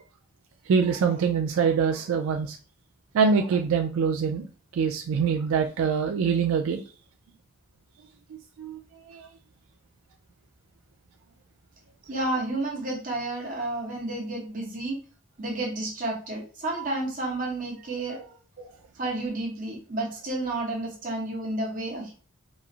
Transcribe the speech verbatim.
heal something inside us uh, once, and we keep them close in case we need that uh, healing again. Yeah, humans get tired uh, when they get busy, they get distracted. Sometimes someone may care for you deeply, but still not understand you in the way